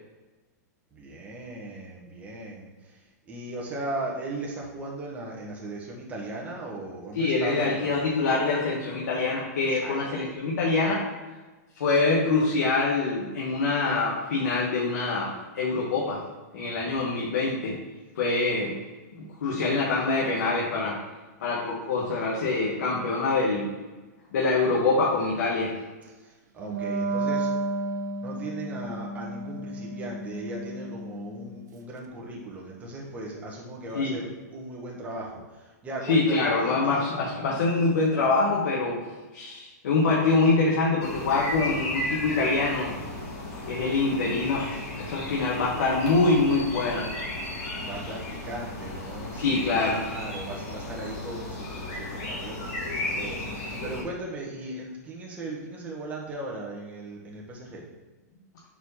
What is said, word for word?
Bien, bien. Y, o sea, ¿él está jugando en la, en la selección italiana o, o no Sí, él está es el jugando? arquero titular de la selección italiana, que con la selección italiana fue crucial en una final de una Eurocopa en el año dos mil veinte. Fue crucial en la tanda de penales para, para consagrarse campeona del, de la Eurocopa con Italia. Ok, entonces no tienen a, a ningún principiante, ya tienen como un, un gran currículum, entonces pues asumo que va a ser Sí, un muy buen trabajo. Ya, sí, claro, va, cuéntame. va- va a ser un muy buen trabajo, pero es un partido muy interesante porque juega con un equipo italiano que es el Inter y no, esa final va a estar muy, muy buena. Va a estar picante, ¿no? Sí, claro. Claro, va, a va a estar ahí todo con su, con su compatriota sobre todo. Pero cuéntame, ¿y en- quién es el, quién es el volante ahora en el, en el P S G?